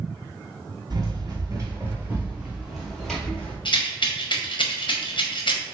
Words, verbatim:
(no speech)